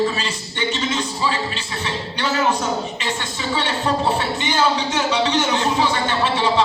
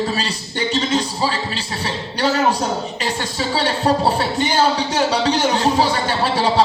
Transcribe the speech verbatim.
qui nous voient et qui nous fait. Et c'est ce que les faux prophètes, les faux interprètes de la parole.